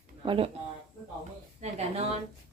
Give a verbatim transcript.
ว่าด้วยนั่นก็นอน